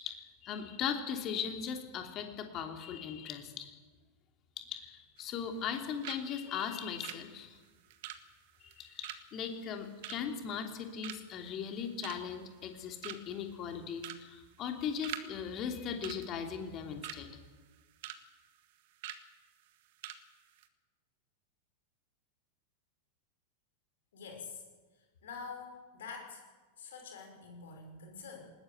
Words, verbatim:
Um, tough decisions just affect the powerful interest. So I sometimes just ask myself, like, um, can smart cities uh, really challenge existing inequalities, or they just uh, risk the digitizing them instead? Yes. Now, that's such an important concern.